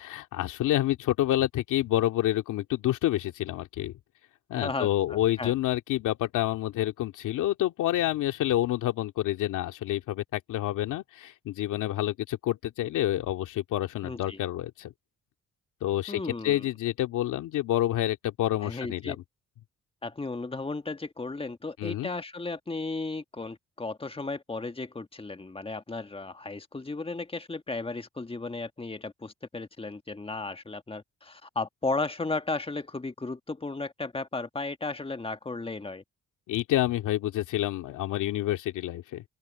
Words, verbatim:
আসলে আমি ছোটবেলা থেকেই বরাবর এরকম একটু দুষ্ট বেশি ছিলাম আরকি। হ্যাঁ? তো আচ্ছা, হ্যাঁ। ঐজন্য আরকি ব্যাপারটা আমার মধ্যে এরকম ছিল। তো পরে আমি আসলে অনুধাবন করি যে, না আসলে এইভাবে থাকলে হবে না। জীবনে ভালো কিছু করতে চাইলে অবশ্যই পড়াশোনার উম জি। দরকার রয়েছে। তো সেক্ষেত্রে এই হুম। যে যেটা বললাম যে বড় ভাইয়ের একটা পরামর্শ এই যে নিলাম। আপনি অনুধাবনটা যে করলেন, তো হু, এইটা হু। আসলে আপনি কোন কত সময় পরে যেয়ে করছিলেন? মানে আপনার আ হাই স্কুল জীবনে নাকি আসলে প্রাইমারি স্কুল জীবনে আপনি এটা বুঝতে পেরেছিলেন যে, না আসলে আপনার আ পড়াশোনাটা আসলে খুবই গুরুত্বপূর্ণ একটা ব্যাপার বা এটা আসলে না করলেই নয়? এইটা আমি ভাই বুঝেছিলাম আমার ইউনিভার্সিটি লাইফে।